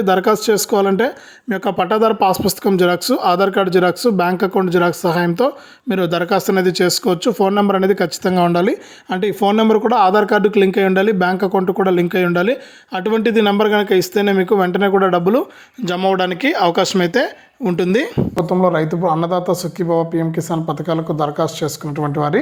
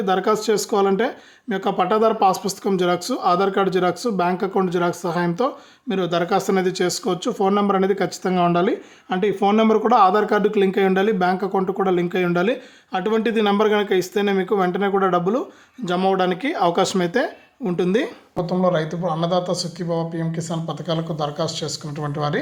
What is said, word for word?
దరఖాస్తు చేసుకోవాలంటే మీ యొక్క పట్టాదారు పాస్ పుస్తకం xerox, Aadhaar card xerox, bank account xerox సహాయంతో మీరు దరఖాస్తు అనేది చేసుకోవచ్చు. ఫోన్ నెంబర్ అనేది ఖచ్చితంగా ఉండాలి. అంటే ఈ ఫోన్ నెంబర్ కూడా ఆధార్ కార్డుకి లింక్ అయి ఉండాలి, బ్యాంక్ అకౌంట్ కూడా లింక్ అయి ఉండాలి. అటువంటిది నెంబర్ కనుక ఇస్తేనే మీకు వెంటనే కూడా డబ్బులు జమ అవ్వడానికి అవకాశం అయితే ఉంటుంది. ప్రభుత్వంలో రైతు అన్నదాత సుఖీభవ పీఎం కిసాన్ పథకాలకు దరఖాస్తు చేసుకున్నటువంటి వారి